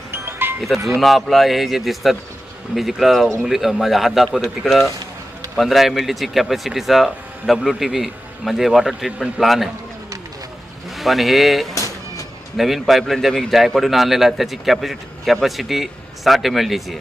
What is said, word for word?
इथं जुनं आपला हे जे दिसतात, मी जिकडं उंगली माझा हात दाखवतो तिकडं पंधरा M L डीची कॅपॅसिटीचा W T V म्हणजे वॉटर ट्रीटमेंट प्लान आहे. पण हे नवीन पाईपलाईन जे मी जायकवाडीहून आणलेला आहे त्याची कॅपॅसिटी कॅपॅसिटी साठ एम एल डीची आहे.